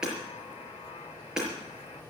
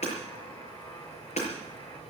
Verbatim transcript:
(no speech)